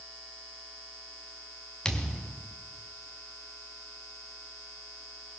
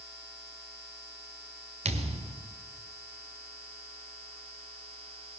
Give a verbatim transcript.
(no speech)